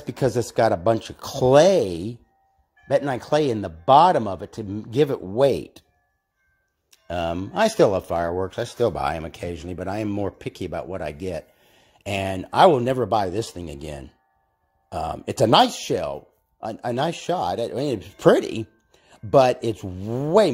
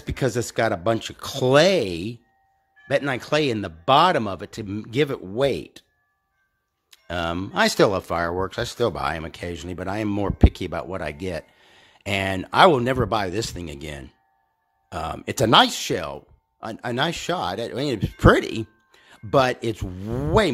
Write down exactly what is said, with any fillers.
because it's got a bunch of clay, bentonite clay in the bottom of it to give it weight. Um, I still love fireworks. I still buy them occasionally, but I am more picky about what I get. And I will never buy this thing again. Um, it's a nice shell, a, a nice shot. I mean, it's pretty, but it's way